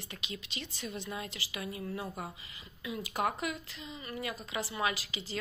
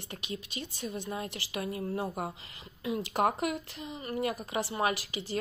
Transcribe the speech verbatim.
Такие птицы, вы знаете, что они много какают. У меня как раз мальчики делают.